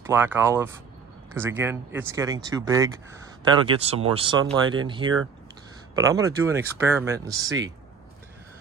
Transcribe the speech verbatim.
black olive, because again, it's getting too big. That'll get some more sunlight in here. But I'm gonna do an experiment and see.